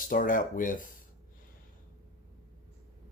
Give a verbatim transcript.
Start out with